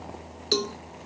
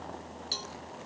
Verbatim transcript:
(no speech)